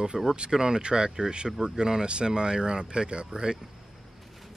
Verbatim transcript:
If it works good on a tractor, it should work good on a semi or on a pickup, right?